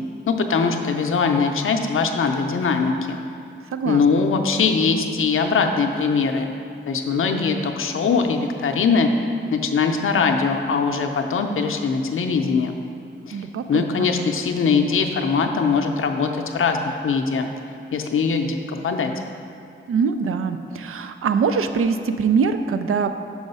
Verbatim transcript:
Ну, потому что визуальная часть важна для динамики. Согласна. Ну, вообще есть и обратные примеры. То есть многие ток-шоу и викторины начинались на радио, а уже потом перешли на телевидение. Ну и, Любопытно. конечно, сильная идея формата может работать в разных медиа, если ее гибко подать. Ну да. А можешь привести пример, когда